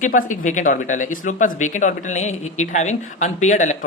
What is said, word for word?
के पास एक vacant orbital है, इस लोग के पास वेकेंट ऑर्बिटल नहीं है, इट हैविंग अनपेयर्ड इलेक्ट्रॉन